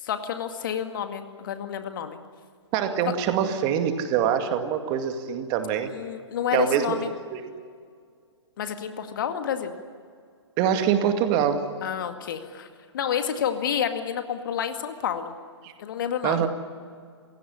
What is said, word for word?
Só que eu não sei o nome, agora não lembro o nome. Cara, tem um que chama Fênix, eu acho, alguma coisa assim também. Não era esse nome. Mas aqui em Portugal ou no Brasil? Eu acho que é em Portugal. Ah, ok. Não, esse que eu vi, a menina comprou lá em São Paulo. Eu não lembro o nome. Uhum.